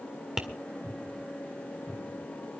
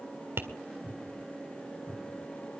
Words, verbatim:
(no speech)